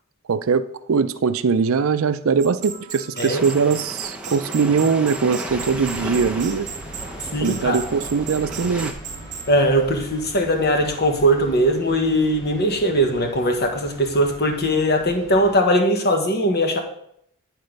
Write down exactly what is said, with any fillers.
Qualquer co- descontinho ali já, já ajudaria bastante, porque essas É, pessoas elas consumiriam, né, como elas estão todo dia ali, né, sim, aumentaria o cara. consumo delas também. É, eu preciso sair da minha área de conforto mesmo e me mexer mesmo, né? Conversar com essas pessoas, porque até então eu tava ali meio sozinho, meio achado.